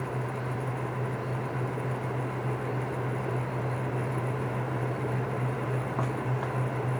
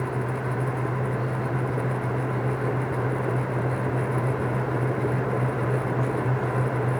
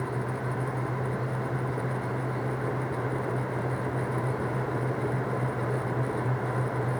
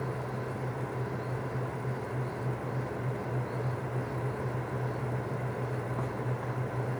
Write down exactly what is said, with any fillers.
(no speech)